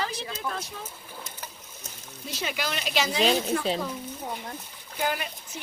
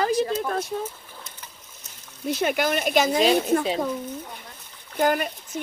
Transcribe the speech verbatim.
Hou je dit alsnog? Michel, kan we again? Then it's in. Go